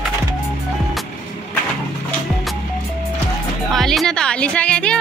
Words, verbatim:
हाली ना तो हाली सा क्या थी।